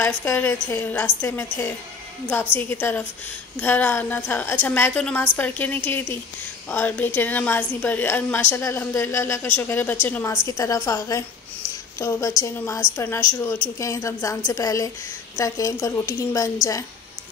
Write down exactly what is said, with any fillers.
Drive कर रहे थे, रास्ते में थे वापसी की तरफ, घर आना था। अच्छा, मैं तो नमाज़ पढ़ के निकली थी और बेटे ने नमाज़ नहीं पढ़ी। माशाल्लाह अल्हम्दुलिल्लाह, अल्लाह का शुक्र है, बच्चे नमाज़ की तरफ आ गए। तो बच्चे नमाज़ पढ़ना शुरू हो चुके हैं रमज़ान से पहले, ताकि उनका रूटीन बन जाए।